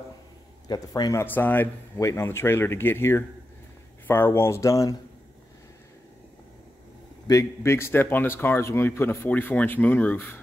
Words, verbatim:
Got the frame outside, waiting on the trailer to get here. Firewall's done. Big, big step on this car is we're going to be putting a forty-four inch moonroof.